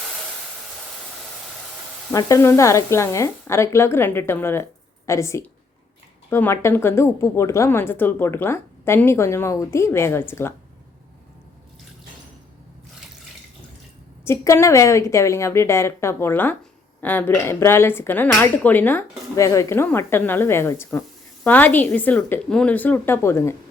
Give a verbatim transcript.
Mutton வந்து அரை கிலோங்க, அரை கிலோவுக்கு ரெண்டு டம்ளர் அரிசி. இப்போ மட்டனுக்கு வந்து உப்பு போட்டுக்கலாம், மஞ்சத்தூள் போட்டுக்கலாம், தண்ணி கொஞ்சமாக ஊற்றி வேக வச்சுக்கலாம். சிக்கன்னா வேக வைக்க தேவையில்லைங்க, அப்படியே டைரெக்டாக போடலாம். பிராய்லர் சிக்கனை, நாட்டுக்கோழினா வேக வைக்கணும், மட்டன்னாலும் வேக வச்சுக்கணும். பாதி விசில் விட்டு மூணு விசில் விட்டால் போதுங்க.